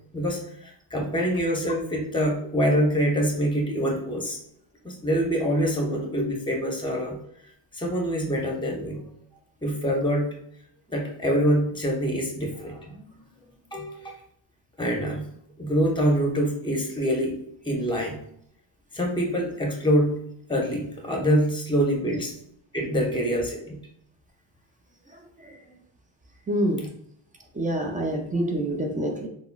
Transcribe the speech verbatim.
because comparing yourself with the viral creators make it even worse. Because there will be always someone who will be famous or uh, someone who is better than me. You forgot that everyone's journey is different, and uh, growth on YouTube is really in line. Some people explode early, others slowly builds it their careers in it. Hmm. Yeah, I agree to you definitely.